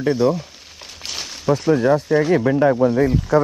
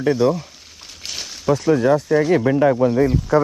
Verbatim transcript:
ಇದು ಫಸಲು ಜಾಸ್ತಿಯಾಗಿ ಬೆಂಡಾಗಿ ಬಂದಿದೆ. ಇಲ್ಲಿ